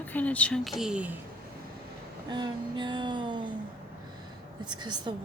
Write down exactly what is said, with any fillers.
Kind of chunky. Oh no. It's because the